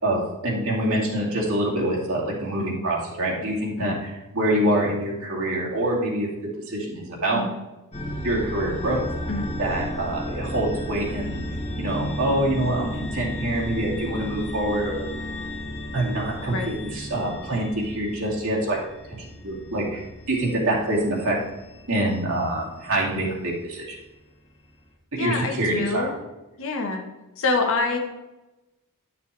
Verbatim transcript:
of, and, and we mentioned it just a little bit with uh, like the moving process, right? Do you think that where you are in your career, or maybe if the decision is about your career growth, Mhm. that uh, it holds weight and, you know, oh, you know what, I'm content here, maybe I do want to move forward, or I'm not Right. completely uh, planted here just yet, so I could potentially move. Like, do you think that that plays an effect in uh, how you make a big decision? Like your Yeah, I security, sorry. do. Yeah. So I